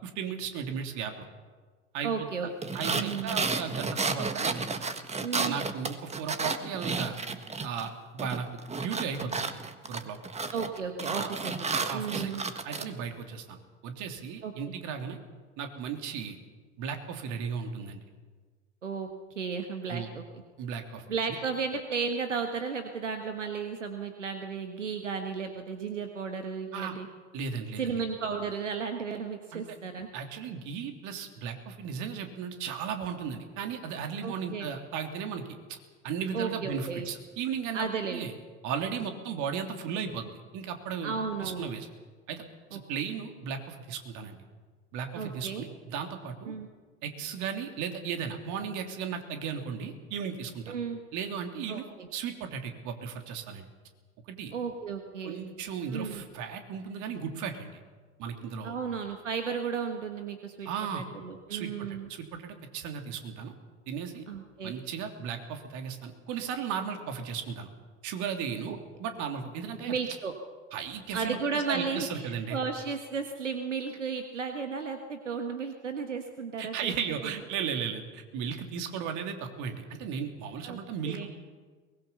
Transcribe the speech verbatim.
Fifteen minutes, twenty minutes గ్యాప్‌లో. Okay. అయిపోయాక okay. అయిపోయాక ఒక గంట తర్వాతకి హ్మ్. నాకు ఒక ఫోర్ ఓ క్లాక్‌కి అలాగా ఆహ్, బ నాకు డ్యూటీ అయిపోతది ఫోర్ ఓ క్లాక్‌కి. ఓకే. ఓకే. ఆఫీస్ అయింది. ఆఫీస్ హ్మ్. అయిపోయింది. అయితే నేను బయటకొచ్చేస్తాను. వచ్చేసి ఓకే. ఇంటికి రాగానే నాకు మంచి బ్లాక్ కాఫీ రెడీగా ఉంటుందండి. ఓకే. బ్లాక్ హ్మ్. కాఫీ. Black coffee. బ్లాక్ ని కాఫీ అంటే ప్లెయిన్‌గా తాగుతారా? లేపోతే దాంట్లో మళ్ళీ సమ్ ఇట్లాంటివి ఘీ గాని, లేపోతే జింజర్ పౌడర్ ఆ! ఇట్లాంటి లేదండి. లేదండి. సిన్నమన్ పౌడర్ అలాంటివేమైనా మిక్స్ అంటే చేస్తారా? యాక్చువల్లీ ఘీ ప్లస్ బ్లాక్ కాఫీ నిజంగా చెప్తున్నట్టు చాలా బావుంటుందండి. కానీ అది ఎర్లీ మార్నింగ్ ఓకే. త తాగితేనే మనకి అన్ని విధాలుగా ఓకే. ఓకే. బెనిఫిట్స్. ఈవినింగ్ అన్నప్పటికి అదేలెండి. ఆల్రెడీ మొత్తం బాడీ అంతా ఫుల్ అయిపోద్ది. ఇంక అప్పుడు తీసుకున్న అవునవును. వేస్ట్. అయితే స్ ఓకే. ప్లెయిన్ బ్లాక్ కాఫీ తీసుకుంటానండి. Black coffee okay. తీసుకొని దాంతో పాటు హ్మ్. ఎగ్స్ గాని లేదా ఏదైనా మార్నింగ్ ఎగ్స్ గాని నాకు తగ్గాయనుకోండి ఈవినింగ్ తీసుకుంటాను. హ్మ్. లేదు అంటే ఈవినింగ్ ఓకే. స్వీట్ పొటాటో ఎక్కువ ప్రిఫర్ చేస్తానండి. ఒకటి ఓకే. ఓకే. కొంచెం ఇందులో హ్మ్. ఫ్యాట్ ఉంటుంది గానీ గుడ్ ఫ్యాట్ అండి. మనకిందులో అవునవును. ఫైబర్ గూడా ఉంటుంది మీకు స్వీట్ ఆ! పొటాటోలో. స్వీట్ హ్మ్. పొటాటో. స్వీట్ పొటాటో ఖచ్చితంగా తీసుకుంటాను. తినేసి ఓకే. మంచిగా బ్లాక్ కాఫీ తాగేస్తాను. కొన్ని సార్లు నార్మల్ కాఫీ చేసుకుంటాను. షుగర్ అది ఎయను. ఓకే. But normal coffee. ఎందుకంటే మిల్క్‌తో. హై అది కెఫెన్ కూడా ఒకేసారి మళ్ళీ ఎక్కేస్తది కదండీ! కాషియస్‌గా స్లిమ్ మిల్క్ ఇట్లాగేనా? లేకపోతే టోన్డ్ మిల్క్‌తోనే చేసుకుంటారా అయ్యయ్యో! చేసుకుంటే? లేదు లేదు లేదు లేదు. మిల్క్ తీసుకోవడం అనేది తక్కువండి. అంటే నేను మామూలుగా చెప్పమంటే ఓకే. మిల్క్